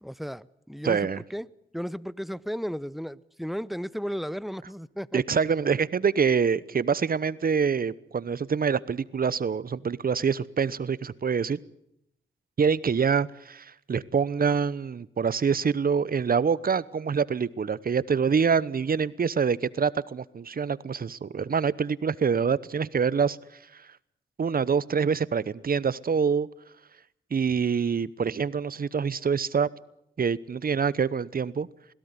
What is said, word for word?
O sea, yo sí. no sé por qué. Yo no sé por qué se ofenden. O sea, una, si no lo entendiste, vuelve a ver nomás. Exactamente. Es que hay gente que, que básicamente, cuando es el tema de las películas, o son películas así de suspenso, así que se puede decir, quieren que ya les pongan, por así decirlo, en la boca cómo es la película. Que ya te lo digan, ni bien empieza, de qué trata, cómo funciona, cómo es eso. Hermano, hay películas que de verdad tú tienes que verlas una, dos, tres veces para que entiendas todo. Y, por ejemplo, no sé si tú has visto esta, que no tiene nada que ver con el tiempo,